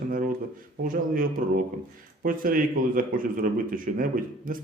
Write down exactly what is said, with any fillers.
народу, вважали його пророком. Бо царі, коли захочуть зробити щось, не